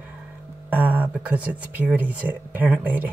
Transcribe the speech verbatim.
uh, because its purity, apparently it